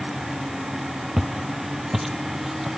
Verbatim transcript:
(no speech)